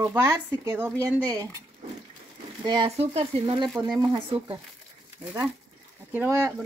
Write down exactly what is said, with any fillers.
Probar si quedó bien de, de azúcar, si no le ponemos azúcar, ¿verdad? Aquí lo voy a...